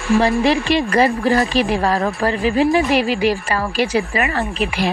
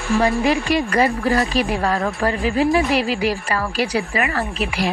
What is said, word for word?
मंदिर के गर्भगृह की दीवारों पर विभिन्न देवी देवताओं के चित्रण अंकित हैं।